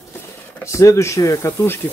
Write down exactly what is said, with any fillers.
Следующие катушки,